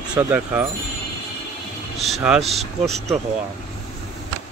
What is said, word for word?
দেখা, শ্বাসকষ্ট হওয়া।